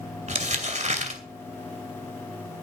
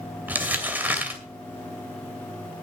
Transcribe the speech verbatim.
(no speech)